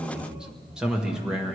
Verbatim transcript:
Some of these rare